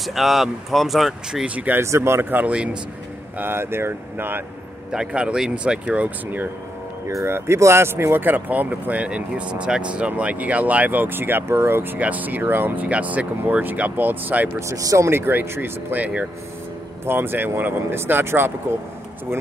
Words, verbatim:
Um, palms aren't trees, you guys. They're monocotyledons. Uh, they're not dicotyledons like your oaks and your your. Uh, people ask me what kind of palm to plant in Houston, Texas. I'm like, you got live oaks, you got bur oaks, you got cedar elms, you got sycamores, you got bald cypress. There's so many great trees to plant here. Palms ain't one of them. It's not tropical. So when